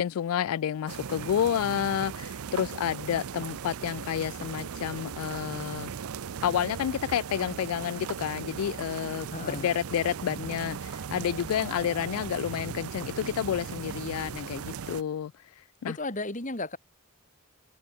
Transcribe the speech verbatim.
sungai, ada yang masuk ke goa, terus ada tempat yang kayak semacam uh, awalnya kan kita kayak pegang-pegangan gitu kan, jadi uh, berderet-deret bannya. Ada juga yang alirannya agak lumayan kenceng, itu kita boleh sendirian yang kayak gitu. Nah, Itu ada ininya nggak, Kak?